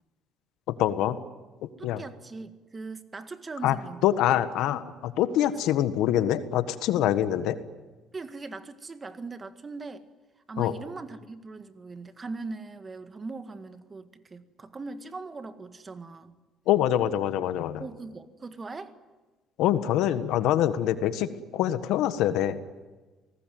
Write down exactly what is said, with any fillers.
어떤 거? 그냥 또띠아칩 그 나초처럼 생긴 아, 또, 거. 아, 아, 아, 또띠아 칩은 모르겠네? 나초 칩은 알겠는데? 그냥 그게 나초칩이야. 근데 나초인데 아마 어, 이름만 다르게 부르는지 모르겠는데 가면은 왜 우리 밥 먹으러 가면은 그거 이렇게 각각면 찍어 먹으라고 주잖아. 어, 맞아, 맞아, 맞아, 맞아, 맞아. 어 그거 그거 좋아해? 어, 당연히, 아, 나는 근데 멕시코에서 태어났어야 돼.